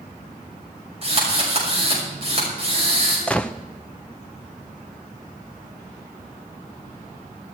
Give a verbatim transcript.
(no speech)